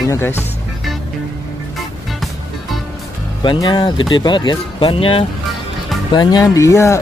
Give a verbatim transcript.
Ini guys, bannya gede banget guys, bannya bannya dia